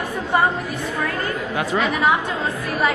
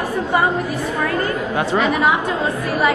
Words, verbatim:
Have some fun with your screening. That's right. And then after we'll see like